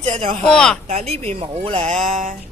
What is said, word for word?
隻就係，但係呢邊冇咧。